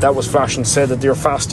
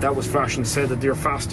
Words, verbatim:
That was Flash and said that they're fast